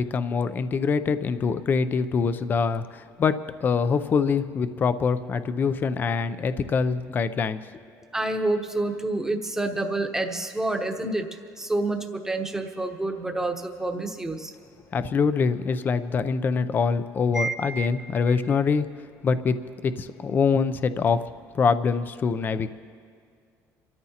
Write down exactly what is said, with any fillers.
become more integrated into creative tools. The but uh, hopefully with proper attribution and ethical guidelines. I hope so too. It's a double edged sword, isn't it? So much potential for good, but also for misuse. Absolutely, it's like the internet all over again, revolutionary, but with its own set of problems to navigate.